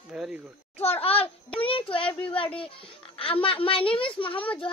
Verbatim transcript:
Very good. For all, to everybody. Uh, my, my name is Muhammad Johar.